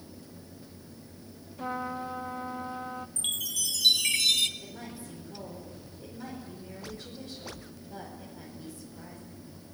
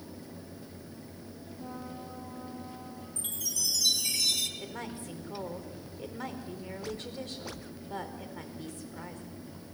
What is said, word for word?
It might seem cold, it might be merely judicial, but it might be surprising.